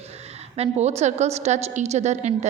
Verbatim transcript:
When both circles touch each other in